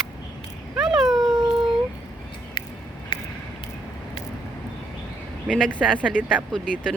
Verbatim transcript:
Hello! May nagsasalita po dito.